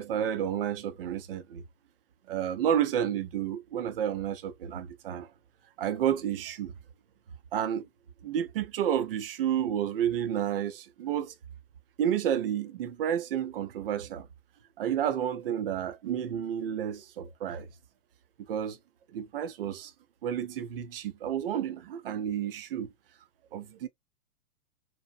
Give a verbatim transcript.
Started online shopping recently. Uh, not recently, though. When I started online shopping at the time, I got a shoe, and the picture of the shoe was really nice, but initially the price seemed controversial. I think that's one thing that made me less surprised because the price was relatively cheap. I was wondering how can a shoe of this